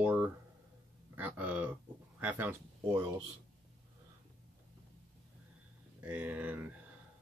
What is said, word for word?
Four uh, half ounce oils and